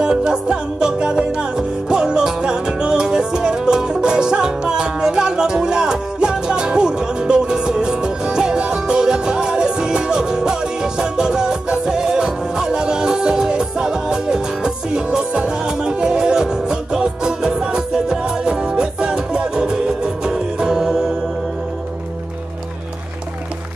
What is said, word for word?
arrastrando cadenas por los caminos desiertos, que llaman el alma mula y andan purgando un incesto. Relato de aparecido, orillando los placeros, alabanza de Zabales, los hijos salamanqueros, son costumbres ancestrales de Santiago del Estero.